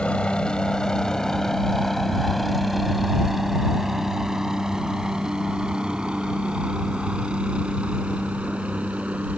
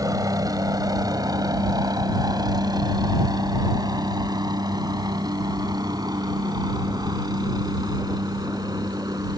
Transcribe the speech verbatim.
(no speech)